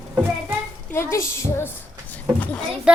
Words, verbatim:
Ya da ya da şu